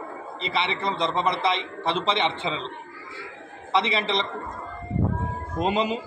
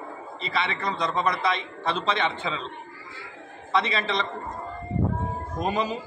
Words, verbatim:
ఈ కార్యక్రమం జరపబడతాయి. తదుపరి అర్చనలు పది గంటలకు హోమము,